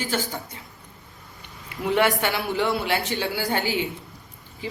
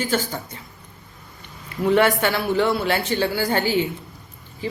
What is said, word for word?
असतात त्या. मुलं असताना मुलं मुलांची लग्न झाली